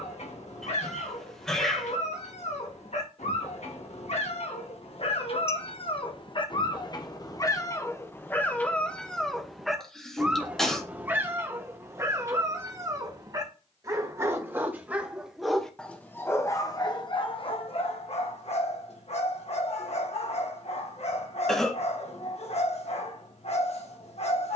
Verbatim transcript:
(no speech)